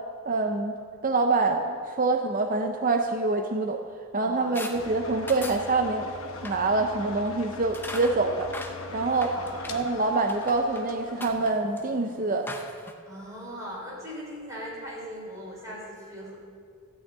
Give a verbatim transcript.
嗯，跟老板说了什么，反正土耳其语我也听不懂，然后他们就直接从柜台下面拿了什么东西就直接走了，然后然后老板就告诉你那个是他们定制的。哦，那这个听起来太幸福了，我下次去